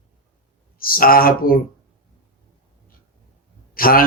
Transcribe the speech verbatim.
शाहपुर थाना